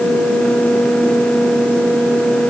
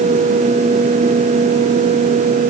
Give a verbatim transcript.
(no speech)